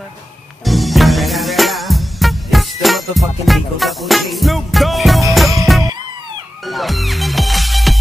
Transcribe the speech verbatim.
It's the motherfucking Eagle Double G. Snoop Dogg.